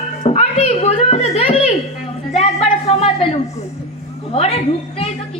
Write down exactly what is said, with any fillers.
আটি বোঝা মধ্যে দেখলি একবারে সময় পেলুম কই ঘরে ঢুকতেই তো